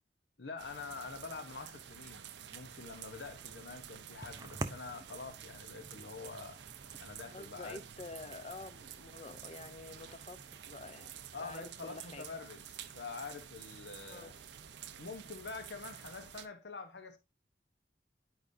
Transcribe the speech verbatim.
لا، انا انا بلعب من عشر سنين. ممكن لما بدأت زمان كان في حد، بس انا خلاص يعني بقيت اللي هو انا داخل بس بقى. بقيت اه م- يعني متخصص بقى، يعني انت اه بقيت عارف كل خلاص حاجة. متمرس، فعارف ال اه. ممكن بقى كمان حاجات تانية بتلعب حاجة